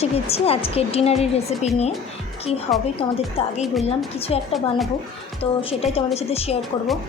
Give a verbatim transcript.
গেছি আজকের ডিনারের রেসিপি নিয়ে। কি হবে তোমাদের তো আগেই বললাম, কিছু একটা বানাবো, তো সেটাই তোমাদের সাথে শেয়ার করব।